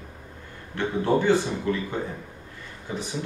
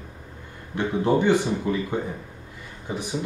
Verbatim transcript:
Dakle, dobio sam koliko je n. Kada sam